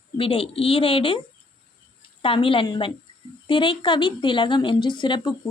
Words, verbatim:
விடை ஈரேடு தமிழன்பன். திரைக்கவி திலகம் என்று சிறப்பு